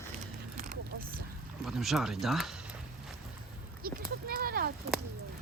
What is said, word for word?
Будемо жарити, так? Да? Тільки щоб не гаряче було.